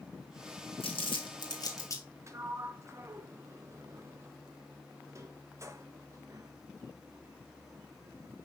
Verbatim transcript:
(no speech)